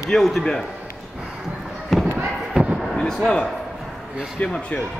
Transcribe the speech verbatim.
Где у тебя? Велислава? Я с кем общаюсь?